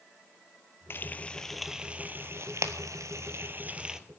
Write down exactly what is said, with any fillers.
(no speech)